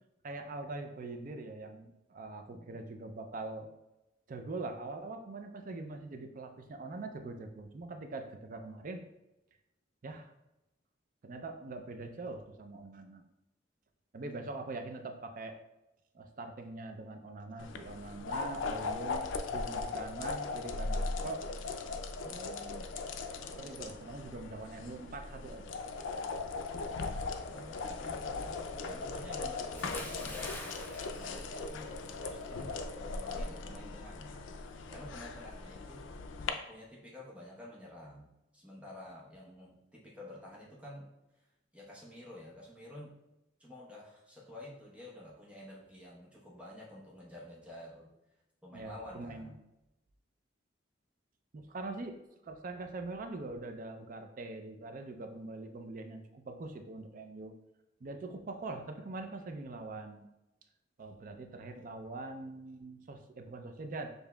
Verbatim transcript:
kayak Alta itu sendiri ya yang uh, aku kira juga bakal jago lah. Awal-awal kemarin pas lagi masih jadi pelapisnya Onana jago-jago. Cuma ketika cedera kemarin, ya ternyata nggak beda jauh tuh sama Onana. Tapi besok aku yakin tetap pakai uh, startingnya dengan Onana, Onana, Onana, kanan, kiri kanan. Tadi tuh, kemarin juga mendapatkan M U empat satu aja. Kebanyakan menyerang, sementara yang tipikal bertahan itu kan ya Casemiro ya Casemiro cuma udah setua itu, dia udah gak punya energi yang cukup banyak untuk ngejar-ngejar pemain ya, lawan pemain. Kan? Sekarang sih selain Casemiro kan juga udah ada Ugarte, Ugarte juga kembali pembelian yang cukup bagus itu untuk M U, dia cukup pokok. Tapi kemarin pas lagi ngelawan, oh, berarti terakhir lawan sos eh bukan Sociedad